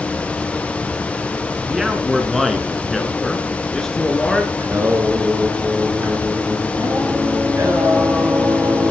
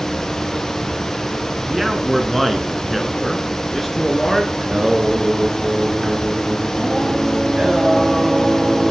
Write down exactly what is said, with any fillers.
The outward life, however, is to a large... Hello. Hello.